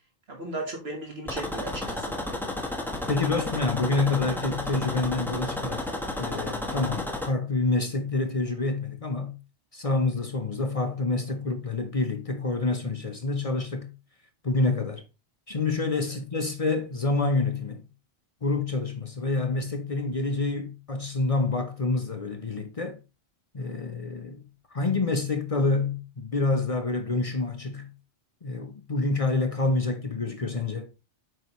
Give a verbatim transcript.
Ya bunlar çok benim ilgimi çekmiyor açıkçası. Peki dostum, yani bugüne kadarki tecrübenden yola çıkarak e, tamam, farklı bir meslekleri tecrübe etmedik ama sağımızda solumuzda farklı meslek gruplarıyla birlikte koordinasyon içerisinde çalıştık bugüne kadar. Şimdi şöyle stres ve zaman yönetimi, grup çalışması veya mesleklerin geleceği açısından baktığımızda böyle birlikte e, hangi meslek dalı biraz daha böyle dönüşüme açık, e, bugünkü haliyle kalmayacak gibi gözüküyor sence?